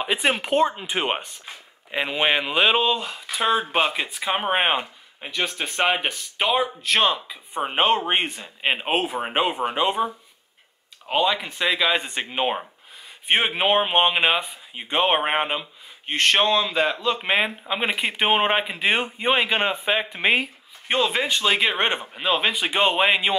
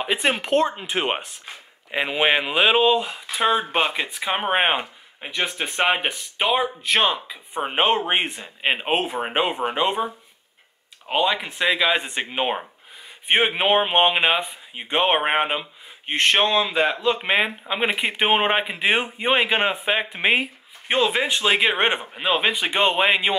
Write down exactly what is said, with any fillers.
It's important to us. And when little turd buckets come around and just decide to start junk for no reason and over and over and over, all I can say, guys, is ignore them. If you ignore them long enough, you go around them, you show them that, look, man, I'm going to keep doing what I can do. You ain't going to affect me. You'll eventually get rid of them, and they'll eventually go away, and you won't